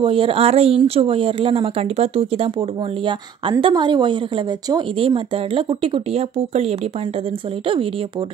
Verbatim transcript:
wire அரை inch ஒயரில் நம்ம கண்டிப்பாக தூக்கி தான் போடுவோம் இல்லையா, அந்த மாதிரி ஒயர்களை வச்சோம் இதே மெத்தடில் குட்டி குட்டியாக பூக்கள் எப்படி பண்ணுறதுன்னு சொல்லிட்டு வீடியோ போட்டு